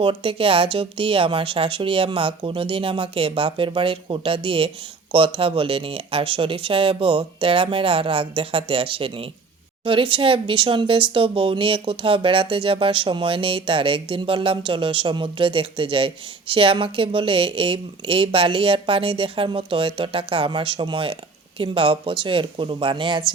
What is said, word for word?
পর থেকে আজ অবধি আমার শাশুড়ি আম্মা কোনোদিন আমাকে বাপের বাড়ির খোঁটা দিয়ে কথা বলেনি, আর শরীফ সাহেবও তেড়ামেড়া রাগ দেখাতে আসেনি। শরীফ সাহেব ভীষণ ব্যস্ত, বউ নিয়ে কোথাও বেড়াতে যাবার সময় নেই তার। একদিন বললাম চলো সমুদ্রে দেখতে যাই। সে আমাকে বলে এই এই বালি আর পানি দেখার মতো এত টাকা আমার সময় কিংবা অপচয়ের কোনো মানে আছে?